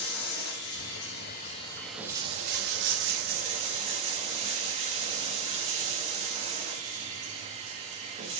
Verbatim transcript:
(no speech)